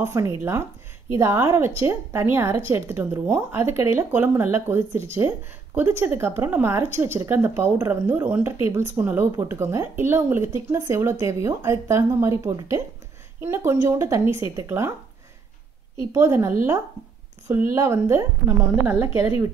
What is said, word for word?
Of பண்ணிடலாம். இதை ஆற வச்சு தனியாக அரைச்சி எடுத்துகிட்டு வந்துடுவோம். அதுக்கடையில் குழம்பு நல்லா கொதிச்சிருச்சு. கொதிச்சதுக்கப்புறம் நம்ம அரைச்சி வச்சுருக்க அந்த பவுடரை வந்து ஒரு ஒன்றரை டேபிள் ஸ்பூன் அளவு போட்டுக்கோங்க. இல்லை உங்களுக்கு திக்னஸ் எவ்வளோ தேவையோ அதுக்கு தகுந்த மாதிரி போட்டுட்டு இன்னும் கொஞ்சோண்டு தண்ணி சேர்த்துக்கலாம். இப்போது அதை நல்லா ஃபுல்லாக வந்து நம்ம வந்து நல்லா கிளறி விட்டு